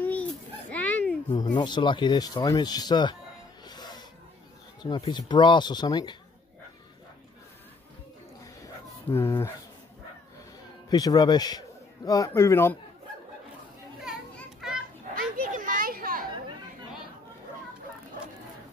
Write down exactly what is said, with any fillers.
Oh, not so lucky this time. It's just a, I don't know, a piece of brass or something. Uh, piece of rubbish. Alright, moving on. I'm digging my hole.